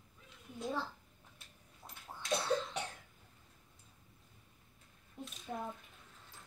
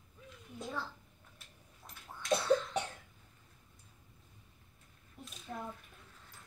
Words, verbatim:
Mira. Stop.